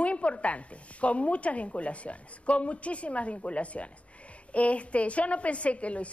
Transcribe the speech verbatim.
muy importante, con muchas vinculaciones, con muchísimas vinculaciones. Este, yo no pensé que lo hiciera.